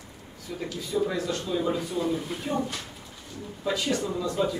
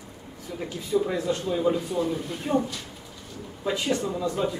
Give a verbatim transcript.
все-таки все произошло эволюционным путем, по-честному назвать их